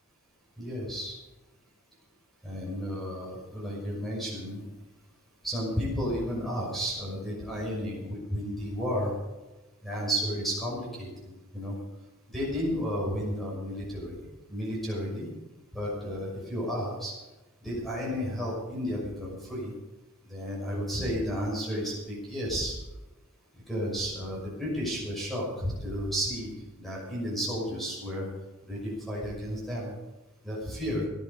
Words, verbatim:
Yes, and uh, like you mentioned, some people even ask, uh, did ironing wi- win the war? The answer is complicated. You know, they did uh, win uh, militarily, militarily, but uh, if you ask, did ironing help India become free? Then I would say the answer is a big yes, because uh, the British were shocked to see that Indian soldiers were ready to fight against them. That fear